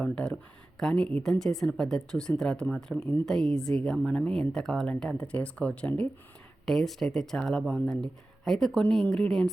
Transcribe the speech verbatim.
ఉంటారు. కానీ ఇతను చేసిన పద్ధతి చూసిన తర్వాత మాత్రం ఇంత ఈజీగా మనమే ఎంత కావాలంటే అంత చేసుకోవచ్చండి. టేస్ట్ అయితే చాలా బాగుందండి. అయితే కొన్ని ఇంగ్రీడియంట్స్